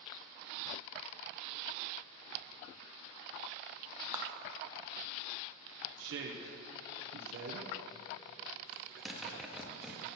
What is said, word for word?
Shake.